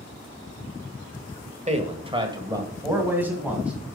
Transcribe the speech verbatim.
Phelan tried to run four ways at once.